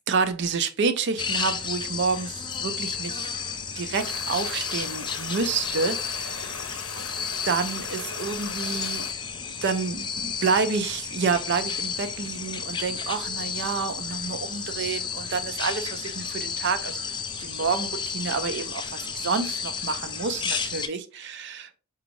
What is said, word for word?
grade diese Spätschichten habe, wo ich morgens wirklich nicht direkt aufstehen müsste, dann ist irgendwie dann bleibe ich ja, bleibe ich im Bett liegen und denke: „Ach, na ja“ und noch mal umdrehen und dann ist alles, was ich mir für den Tag also die Morgenroutine, aber eben auch, was ich sonst noch machen muss natürlich